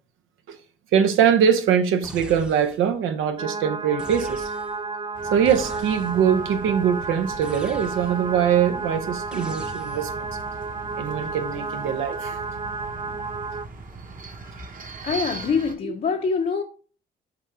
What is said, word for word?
If you understand this, friendships become lifelong and not just temporary phases. So yes, keep go, keeping good friends together is one of the wi- wisest individual investments anyone can make in their life. I agree with you, but you know,